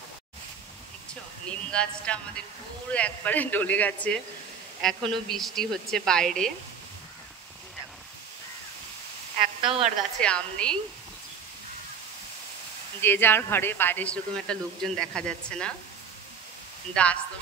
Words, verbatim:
দেখছো নিম গাছটা আমাদের পুরো একবারে ডলে গেছে, এখনো বৃষ্টি হচ্ছে বাইরে। একটাও আর গাছে আম নেই, যে যার ঘরে, বাইরে সেরকম একটা লোকজন দেখা যাচ্ছে না। দাস তো